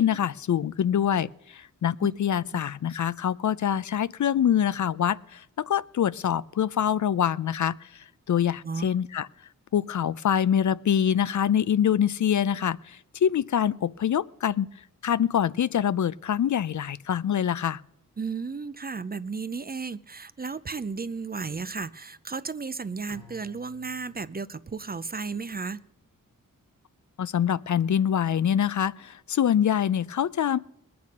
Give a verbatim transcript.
น่ะค่ะสูงขึ้นด้วยนักวิทยาศาสตร์นะคะเขาก็จะใช้เครื่องมือนะคะวัดแล้วก็ตรวจสอบเพื่อเฝ้าระวังนะคะตัวอย่างอืมเช่นค่ะภูเขาไฟเมราปีนะคะในอินโดนีเซียนะคะที่มีการอพยพกันทันก่อนที่จะระเบิดครั้งใหญ่หลายครั้งเลยล่ะค่ะ อืมค่ะแบบนี้นี่เองแล้วแผ่นดินไหวอะค่ะเขาจะมีสัญญาณเตือนล่วงหน้าแบบเดียวกับภูเขาไฟไหมคะพอสำหรับแผ่นดินไหวเนี่ยนะคะส่วนใหญ่เนี่ยเขาจะ